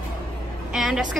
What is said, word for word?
And let's go.